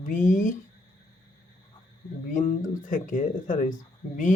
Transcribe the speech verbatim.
B বিন্দু থেকে sorry B